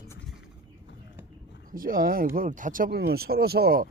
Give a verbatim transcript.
그죠? 그걸 다 잡으면 서로서